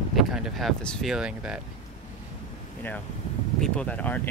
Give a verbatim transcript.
they kind of have this feeling that, you know, people that aren't